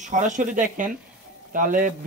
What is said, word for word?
সরাসরি দেখেন তাহলে